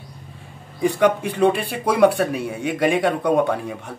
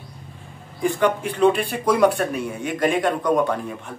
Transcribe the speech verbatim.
इसका इस लोटे से कोई मकसद नहीं है, ये गले का रुका हुआ पानी है